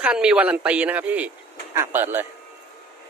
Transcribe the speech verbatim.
คันมีวารันตีนะครับพี่อ่ะเปิดเลย